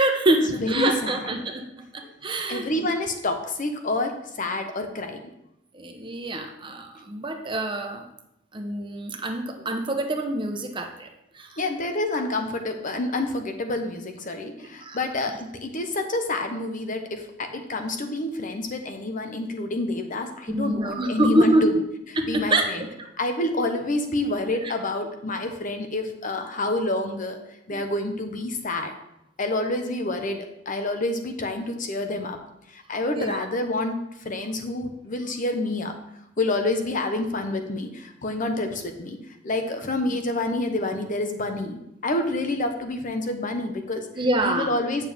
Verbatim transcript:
It's very sad. Everyone is toxic or sad or crying. Yeah, uh, but uh, um, un- unforgettable music are there. Yeah, there is uncomfortable, un- unforgettable music. Sorry, but uh, it is such a sad movie that if it comes to being friends with anyone, including Devdas, I don't No. want anyone to be my friend. I will always be worried about my friend if uh, how long uh, they are going to be sad. I'll always be worried. I'll always be trying to cheer them up. I would Yeah. rather want friends who will cheer me up, who will always be having fun with me, going on trips with me. Like from Ye Jawani Hai Diwani, there is Bunny. I would really love to be friends with Bunny because he will Yeah. always